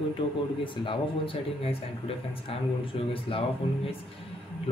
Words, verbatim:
going to talk about guys lava phone setting guys, and today friends I am going to show you guys lava phone guys.